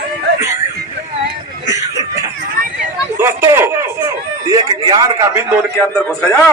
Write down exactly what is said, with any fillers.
दोस्तों, एक ज्ञान का बिंदु उनके अंदर घुस गया।